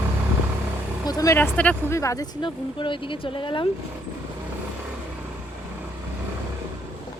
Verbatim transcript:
প্রথমে রাস্তাটা খুবই বাজে ছিল, ভুল করে ওইদিকে চলে গেলাম।